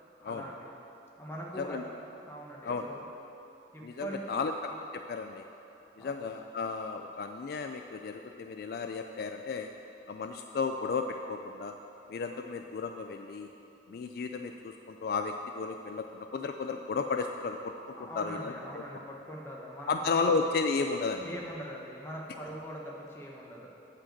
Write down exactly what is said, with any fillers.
నిజంగా అవును. నిజంగా చాలా చక్కగా చెప్పారండి. నిజంగా ఆహ్, ఒక అన్యాయం మీకు జరిగితే మీరెలా రియాక్ట్ అయ్యారంటే, ఆ మనిషితో గొడవ పెట్టుకోకుండా, మీరంతకు మీరు దూరంగా వెళ్లి, మీ జీవితం మీరు చూసుకుంటూ, ఆ వ్యక్తి జోలికి వెళ్ళకుండా కొందరు, కొందరు గొడవ పడేస్తుంటారు, కొట్టుకుంటుంటారు. అవునండి. ఇలాంటి అవునండి. కొట్టుకుంటారు. ఆ! మనకు దానివల్ల వచ్చేది ఏముండదండి. ఏముండదండి. మనకు పరువు కూడా తప్పించి ఏముండదు.